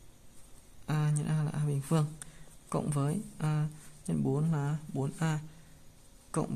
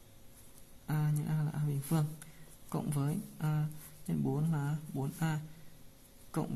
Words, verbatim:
A nhân A là A bình phương cộng với A nhân bốn là bốn A cộng